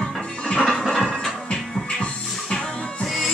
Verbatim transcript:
(no speech)